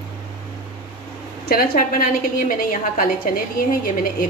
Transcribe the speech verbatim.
चना चाट बनाने के लिए मैंने यहाँ काले चने लिए हैं, ये मैंने एक